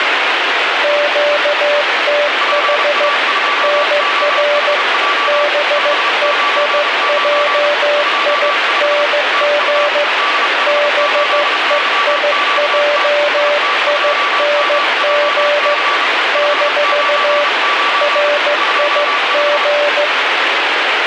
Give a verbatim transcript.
(no speech)